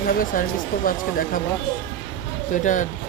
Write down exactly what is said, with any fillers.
কীভাবে সার্ভিস করবো আজকে দেখাবো। তো এটা